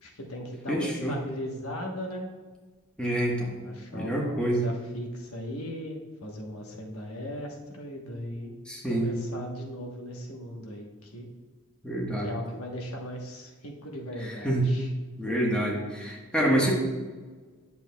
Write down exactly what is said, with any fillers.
Porque tem que dar uma Fechou. estabilizada, né? É, então. Achar Melhor alguma coisa coisa. fixa aí, fazer uma renda extra e daí Sim, começar de novo nesse mundo aí, que, que é verdade. o que vai deixar nós rico de verdade. Verdade. Cara, mas você